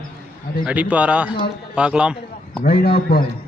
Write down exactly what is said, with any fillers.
அடிப்பாரா பார்க்கலாம்.